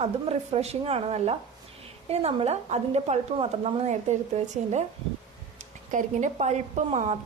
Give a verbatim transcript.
അതും റിഫ്രഷിങ് ആണ് നല്ല. ഇനി നമ്മൾ അതിൻ്റെ പൾപ്പ് മാത്രം, നമ്മൾ നേരത്തെ എടുത്ത് വെച്ചതിൻ്റെ കരിക്കിൻ്റെ പൾപ്പ് മാത്രം